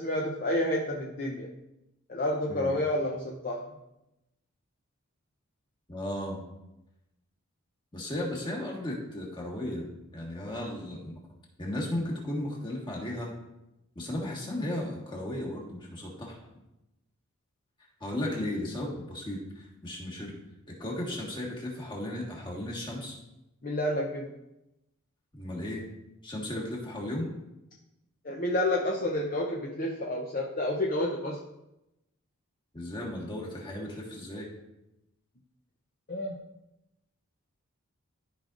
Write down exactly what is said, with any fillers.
سمعته في أي حتة في الدنيا. الأرض مم. كروية ولا مسطحة؟ اه بس هي بس هي الأرض كروية يعني هي ال- الناس ممكن تكون مختلفة عليها، بس أنا بحسها إن هي كروية برضه مش مسطحة. هقول لك ليه، لسبب بسيط. مش مش ال- الكواكب الشمسية بتلف حوالين حوالين الشمس. مين اللي قال لك كده؟ أمال إيه؟ الشمس اللي بتلف حواليهم. مين اللي قال لك أصلا الكواكب بتلف أو ثابتة أو في كواكب أصلا؟ إزاي؟ أمال دورة الحياة بتلف إزاي؟